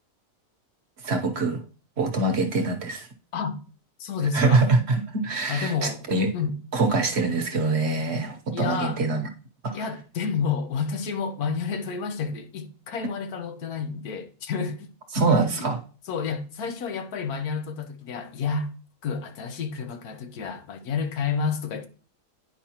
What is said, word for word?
実は僕、オートマ限定なんです。あ、そうですか。あ、でちょっも、とゆうん。後悔してるんですけどね。オーいトマ限定や、なんで。あ、いや、でも、私もマニュアルで取りましたけど、一回もあれから乗ってないんで、自分、そうなんですか？そう、いや、最初はやっぱりマニュアル取った時では、いや、僕、新しい車買う時はマニュアル変えますとか言って